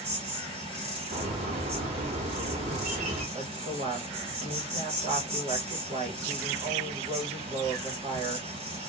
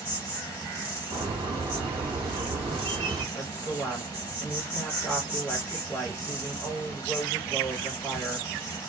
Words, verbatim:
That's the one. And he snapped off the electric light, leaving only the rosy glow of the fire.